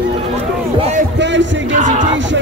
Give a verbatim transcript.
Live pricing is a t-shirt.